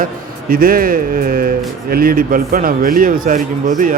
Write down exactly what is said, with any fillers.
இதே எல்இடி பல்பை நான் வெளியே விசாரிக்கும் போது